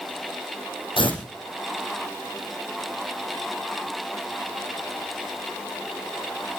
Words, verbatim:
(no speech)